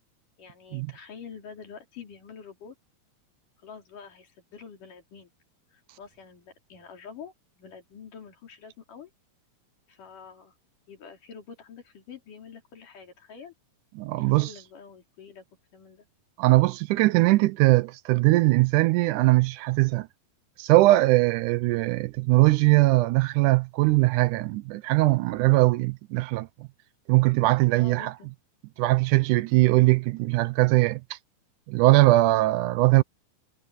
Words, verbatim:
يعني مم. تخيل بقى دلوقتي بيعملوا روبوت، خلاص بقى هيستبدلوا البني ادمين. خلاص يعني الب- يعني قربوا البني ادمين دول ملهمش لازمه قوي، فيبقى في روبوت عندك في البيت بيعمل لك كل حاجه. تخيل، يغسل لك بص بقى ويكوي لك والكلام من ده. انا بص فكره ان انت ت- تستبدلي الانسان دي انا مش حاسسها. بس هو آه، التكنولوجيا داخله في كل حاجه، يعني بقت حاجه مرعبه قوي. انت داخله في انت ممكن تبعتي اه لاي حد، جدا. تبعتي شات جي بي تي يقول لك انت مش عارف كذا. الوضع بقى الوضع